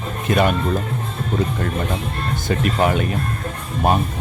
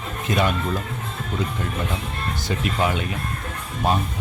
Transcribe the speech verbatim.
Kirankulam, குருக்கள்வடம், Chettipalayam, Mangadu.